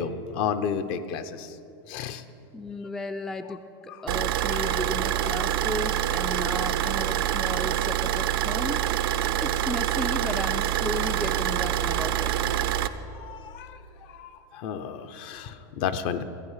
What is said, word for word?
Or do you take classes? Mm, Well, I took a few beginner classes and now I have a small setup at home. It's messy, but I'm slowly getting better about it. Uh, that's fun.